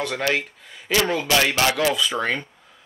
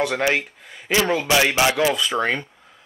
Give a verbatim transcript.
two thousand eight Emerald Bay by Gulfstream.